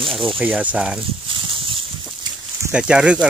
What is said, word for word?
อโรคยาสารแต่จารึก